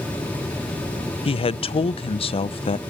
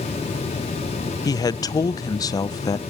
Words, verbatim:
He had told himself that